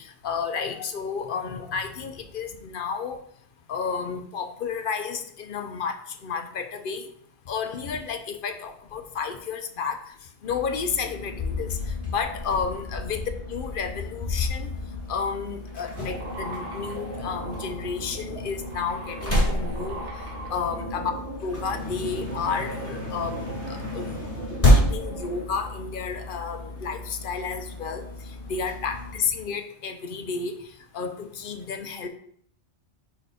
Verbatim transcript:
uh, right? So um, I think it is now um, popularized in a much much better way. Earlier, like if I talk about five years back, nobody is celebrating this. But um, with the new revolution, um, uh, like the new um, generation is now getting to know um, about yoga. They are um, uh, keeping yoga in their um, lifestyle as well. They are practicing it every day uh, to keep them healthy